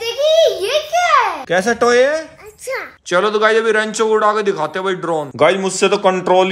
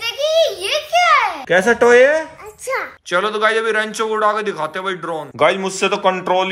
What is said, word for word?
देखिए ये क्या है? कैसा टॉय है? अच्छा चलो तो गाइस अभी रंचो को उड़ा के दिखाते हैं भाई ड्रोन। गाइस मुझसे तो कंट्रोल